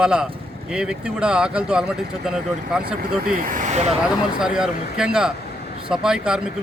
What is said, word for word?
వాళ్ళ ఏ వ్యక్తి కూడా ఆకలితో అలమటించొద్దనే తోటి కాన్సెప్ట్ తోటి ఇలా రాజమౌళి సార్ గారు ముఖ్యంగా సఫాయి కార్మికులు